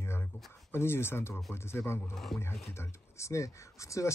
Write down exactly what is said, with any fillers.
になるご、まあ、にじゅうさんとかこうやって背番号とかここに入っていたりとかですね、普通は